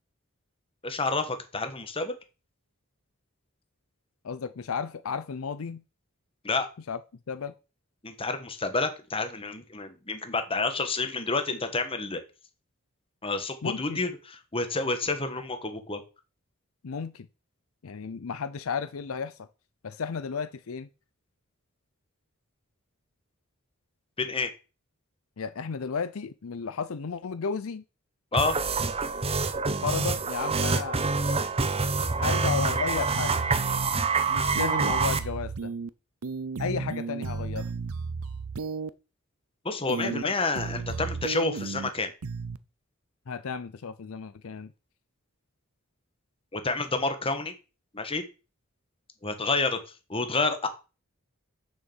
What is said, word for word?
ايش عرفك انت عارف المستقبل؟ قصدك مش عارف عارف الماضي لا، مش عارف المستقبل. انت عارف مستقبلك، انت عارف ان يمكن يمكن بعد عشر سنين من دلوقتي انت هتعمل آه، ثقب ممكن دودي وهتس- وهتسافر لامك وابوك و- ممكن يعني ما حدش عارف ايه اللي هيحصل. بس احنا دلوقتي فين؟ بين ايه؟ يعني احنا دلوقتي من اللي حاصل ان هم متجوزين. اه. فرضا يا عم انا هرجع وهغير حاجه، مش لازم موضوع الجواز ده، اي حاجه تانية هغيرها. بص هو مية في المية انت هتعمل تشوه في الزمكان هتعمل تشوه في الزمكان. وتعمل دمار كوني، ماشي، وهتغير وتغير